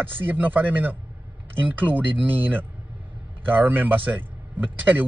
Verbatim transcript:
save enough of them, you know, included me, you know. Because remember, I said, but tell you